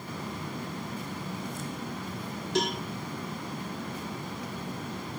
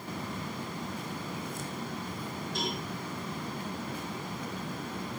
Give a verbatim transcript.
(no speech)